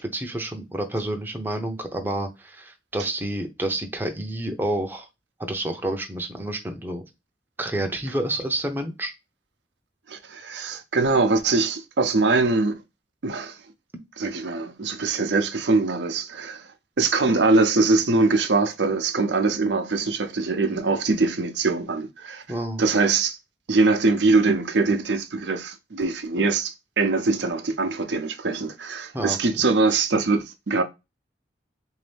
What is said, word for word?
spezifische oder persönliche Meinung, aber dass die, dass die K I auch, hattest du auch, glaube ich, schon ein bisschen angeschnitten, so kreativer ist als der Mensch? Genau, was ich aus meinen, sag ich mal, so bisher selbst gefunden habe, ist, es kommt alles, das ist nur ein Geschwafel, es kommt alles immer auf wissenschaftlicher Ebene auf die Definition an. Oh. Das heißt, je nachdem, wie du den Kreativitätsbegriff definierst, ändert sich dann auch die Antwort dementsprechend. Ah, es okay. gibt sowas, das wird gar